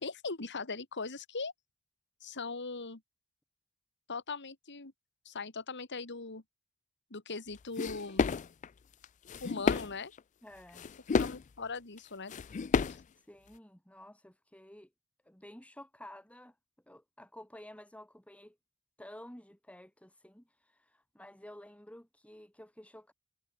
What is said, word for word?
enfim, de fazerem coisas que são totalmente, saem totalmente aí do, do quesito humano, né? É. Totalmente fora disso, né? Sim, nossa, eu fiquei bem chocada. Eu acompanhei, mas não acompanhei tão de perto assim. Mas eu lembro que, que eu fiquei chocada